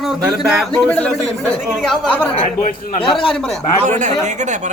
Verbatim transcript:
വേറെ കാര്യം പറയാം.